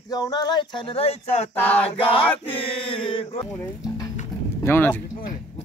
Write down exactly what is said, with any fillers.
गाउनलाई छैन रहेछ तागती जाउँ न